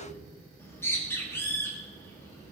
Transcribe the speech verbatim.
(no speech)